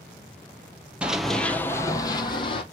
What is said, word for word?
(no speech)